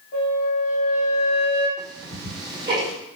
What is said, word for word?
(no speech)